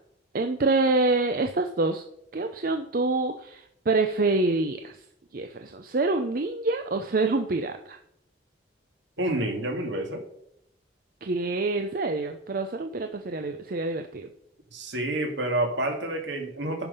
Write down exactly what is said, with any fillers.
Entre estas dos, ¿qué opción tú preferirías, Jefferson? ¿Ser un ninja o ser un pirata? Un ninja mil veces. ¿Qué? ¿En serio? Pero ser un pirata sería, li- sería divertido. Sí, pero aparte de que no te